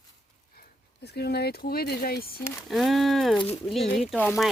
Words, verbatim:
Parce que j'en avais trouvé déjà ici. Ah, ลีอยู่ต่อใหม่